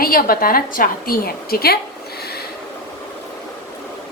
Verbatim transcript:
या बताना चाहती हैं, ठीक है।